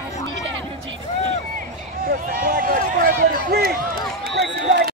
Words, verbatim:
I need energy.